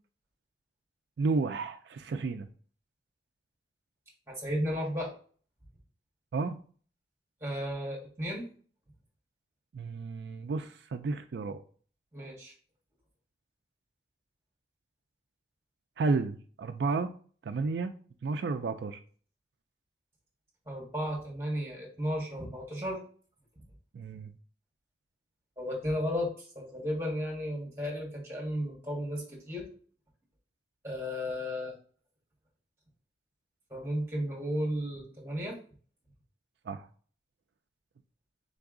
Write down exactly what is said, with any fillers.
نوح في السفينة. عن سيدنا نوح بقى. اه آه، اتنين. مم، بص هديك اختيارات. ماشي. هل أربعة تمانية اتناشر أربعتاشر؟ أربعة تمانية اتناشر أربعتاشر. مم. هو اتنين غلط، فغالبا يعني متهيألي ما كانش آمن من قوم ناس كتير. آه فممكن نقول تمانية. صح.